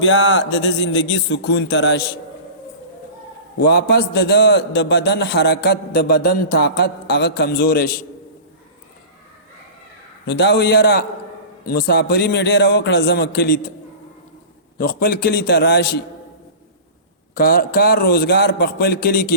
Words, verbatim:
بیا د زندگی سکون تراش، واپس د د بدن حرکت د بدن طاقت هغه کمزورش. نو دا ویرا مسافری می ډیره وکړه زما کلی ته، نو خپل کلی ته راشي، کار روزگار په خپل کلی کې